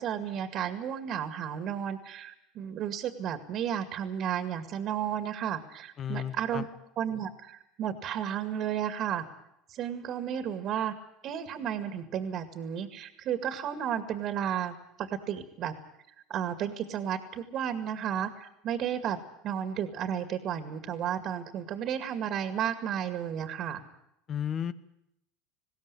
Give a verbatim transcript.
จะมีอาการง่วงเหงาหาวนอน อืม รู้สึกแบบไม่อยากทำงาน อยากจะนอนน่ะค่ะ อืม เหมือนอาครับ รมณ์เป็นคนแบบหมดพลังเลยอะค่ะ ซึ่งก็ไม่รู้ว่า เอ๊ะ ทำไมมันถึงเป็นแบบนี้ คือก็เข้านอนเป็นเวลาปกติแบบ เอ่อ เป็นกิจวัตรทุกวันนะคะ ไม่ได้แบบนอนดึกอะไรไปกว่านี้ แต่ว่าตอนกลางคืนก็ไม่ได้ทำอะไรมากมายเลยอะค่ะ อืม